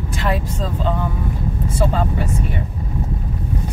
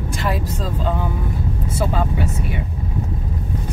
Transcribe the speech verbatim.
types of um, soap operas here.